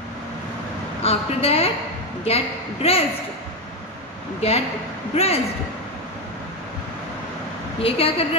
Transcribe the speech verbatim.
After that, get dressed. Get dressed. ये क्या कर रहा है?